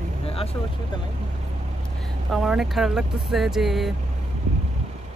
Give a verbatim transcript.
আসলে অসুবিধা নাই। তো আমার অনেক খারাপ লাগতেছে যে